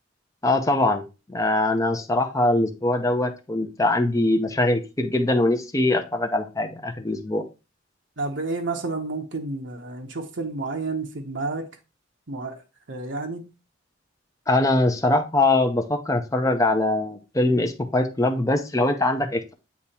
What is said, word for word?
اه طبعا. آه انا الصراحه الاسبوع دوت كنت عندي مشاغل كتير جدا ونفسي اتفرج على حاجه اخر الاسبوع. طب ايه مثلا ممكن آه، نشوف فيلم معين في دماغك مع... آه، يعني. انا الصراحه بفكر اتفرج على فيلم اسمه فايت كلاب، بس لو انت عندك اقتراح.